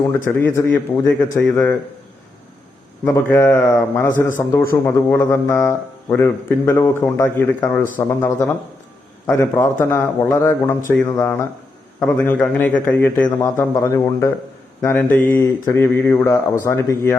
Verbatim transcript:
കൊണ്ട് ചെറിയ ചെറിയ പൂജയൊക്കെ ചെയ്ത് നമുക്ക് മനസ്സിന് സന്തോഷവും അതുപോലെ തന്നെ ഒരു പിൻബലവുമൊക്കെ ഉണ്ടാക്കിയെടുക്കാൻ ഒരു ശ്രമം നടത്തണം. അതിന് പ്രാർത്ഥന വളരെ ഗുണം ചെയ്യുന്നതാണ്. അപ്പോൾ നിങ്ങൾക്ക് അങ്ങനെയൊക്കെ കഴിയട്ടെ എന്ന് മാത്രം പറഞ്ഞുകൊണ്ട് ഞാൻ എൻ്റെ ഈ ചെറിയ വീഡിയോ ഇവിടെ അവസാനിപ്പിക്കുക.